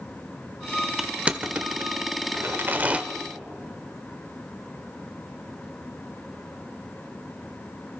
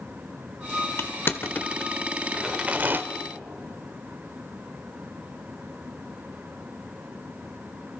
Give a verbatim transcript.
(no speech)